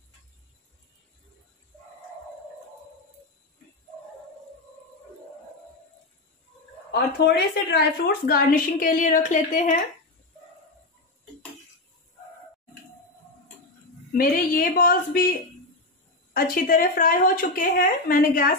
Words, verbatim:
और थोड़े से ड्राई फ्रूट्स गार्निशिंग के लिए रख लेते हैं। मेरे ये बॉल्स भी अच्छी तरह फ्राई हो चुके हैं। मैंने गैस